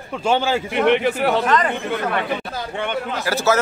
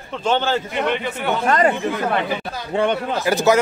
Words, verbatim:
জমরা কিছু হয়ে গেছে